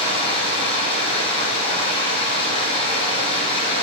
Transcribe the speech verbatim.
(no speech)